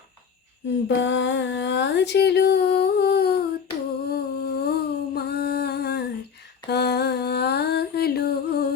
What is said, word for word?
বাজলো তোমার আলো